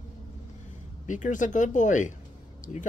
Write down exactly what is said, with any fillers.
Beaker's a good boy. You got